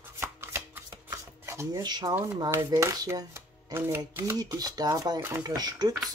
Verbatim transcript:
Wir schauen mal, welche Energie dich dabei unterstützt.